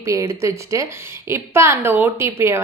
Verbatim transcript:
OTP எடுத்து வச்சுட்டு இப்போ அந்த ஓடிபியை